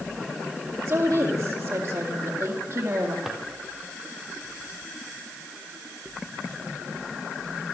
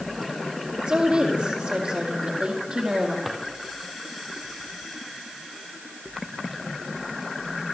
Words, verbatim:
"So it is," said Sergeant Whitley. "Do you know a lot